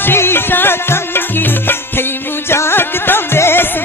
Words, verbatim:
शीशा कंगी थई मुजाग तो